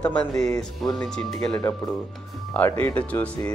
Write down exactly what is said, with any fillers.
కొంతమంది స్కూల్ నుంచి ఇంటికి వెళ్ళేటప్పుడు అటు ఇటు చూసి